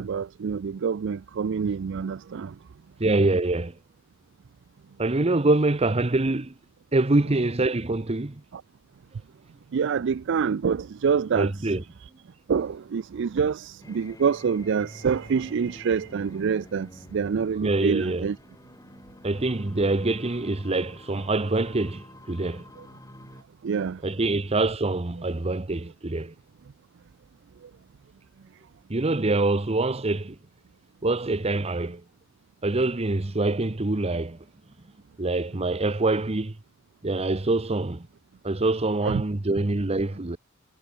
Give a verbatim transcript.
about you know the government coming in. You understand? Yeah, yeah, yeah. And you know, government can handle everything inside the country. Yeah, they can, but it's just that That's it. it's, it's just because of their selfish interest and the rest that they are not really Yeah, paying yeah, yeah. attention. I think they are getting is like some advantage to them. Yeah, I think it has some advantage to them. You know, there was once a once a time I I just been swiping through like like my F Y P. Then I saw some I saw someone joining live